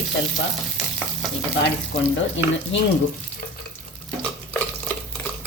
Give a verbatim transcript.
ಸ್ವಲ್ಪ ಈಗ ಬಾಡಿಸಿಕೊಂಡು ಇನ್ನು ಹಿಂಗು